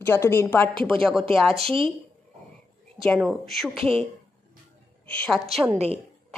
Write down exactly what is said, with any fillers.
যতদিন পার্থিব জগতে আছি যেন সুখে স্বাচ্ছন্দ্যে